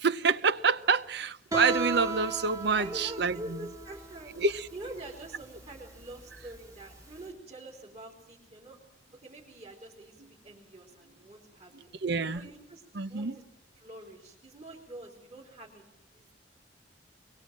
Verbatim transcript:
Why do we love love so much? Like, you know, there are just some kind of love story that you're not jealous about it. You're not okay. Maybe you are just a little bit envious and you want to have it, yeah. but you just want Mm-hmm. it to flourish. It's not yours. You don't have it. It's